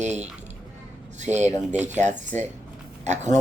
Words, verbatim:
এই সে এরকম দেখে আসছে এখনও